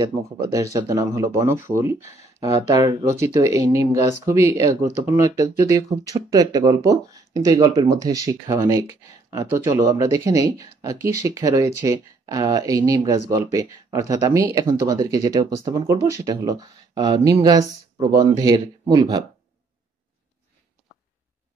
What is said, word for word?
মুখোপাধ্যায়ের ছদ্মনাম হলো বনফুল। তার রচিত এই নিম গাছ খুবই গুরুত্বপূর্ণ একটা, যদিও খুব ছোট্ট একটা গল্প, কিন্তু এই গল্পের মধ্যে শিক্ষা অনেক। তো চলো আমরা দেখে নেই কি শিক্ষা রয়েছে এই নিম গাছ গল্পে। অর্থাৎ আমি এখন তোমাদেরকে যেটা উপস্থাপন করব সেটা হলো নিম গাছ প্রবন্ধের মূল ভাব।